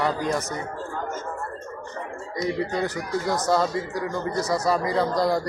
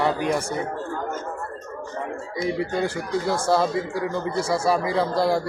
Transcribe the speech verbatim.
সাহাবী আছে, এই ভিতরে সত্তর জন সাহাবীর ভিতরে নবীজি চাচা আমির হামজা